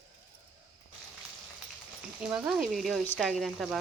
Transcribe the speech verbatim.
ಇವಾಗ ಈ ವಿಡಿಯೋ ಇಷ್ಟ ಆಗಿದೆ ಅಂತ